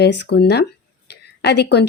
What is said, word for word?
వేసుకుందాం. అది కొంచెం